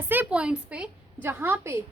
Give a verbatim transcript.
ऐसे पॉइंट्स पे जहाँ पे